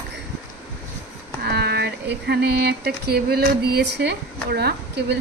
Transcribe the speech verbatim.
আর এখানে একটা কেবেলও দিয়েছে ওরা, কেবেল